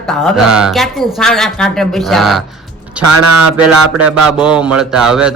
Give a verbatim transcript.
હવે ક્યાંથી છાણા કાઢે બિચારા? છાણા પેલા આપણે બા બહુ મળતા, હવે